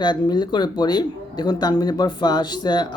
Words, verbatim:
একটা মিল করে পড়ি। দেখুন তানবিনের পর ফা আসছে,